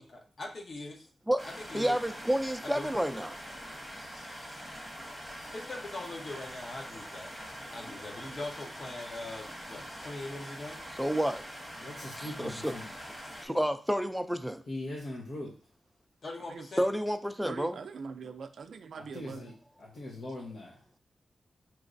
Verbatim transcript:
I think he is. Well, I think he, he averaged twenty and seven right now. His numbers don't look good right now. I agree with that. I agree with that. But he's also playing uh, what, twenty-eight innings a game. So what? So, uh, thirty-one percent. He hasn't improved. Thirty-one percent. Thirty-one percent, bro. I think it might be. A, I think it might be I think, it's, I think it's lower than that.